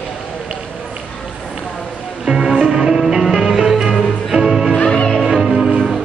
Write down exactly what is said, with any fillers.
(no speech)